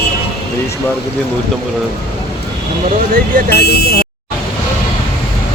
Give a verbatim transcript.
Fish market nuruttam.